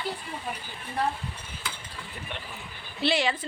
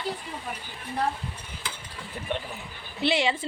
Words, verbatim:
இல்லை அது